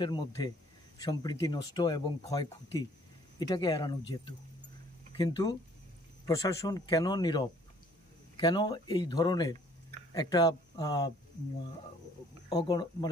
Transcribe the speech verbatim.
এর মধ্যে সম্প্রীতি নষ্ট এবং ক্ষয়ক্ষতি এটাকে এড়ানো যেত। কিন্তু প্রশাসন কেন নীরব, কেন এই ধরনের একটা মানে